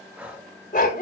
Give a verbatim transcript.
(no speech)